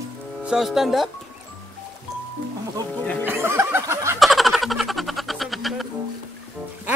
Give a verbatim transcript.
So stand up.